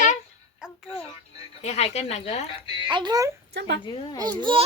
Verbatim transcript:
हे हाय कर ना ग.